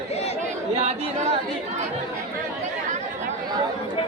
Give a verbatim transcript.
आधी